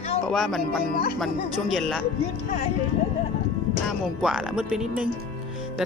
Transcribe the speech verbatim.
เพราะว่ามันมันมันช่วงเย็นละห้าโมงกว่าละมืดไปนิดนึง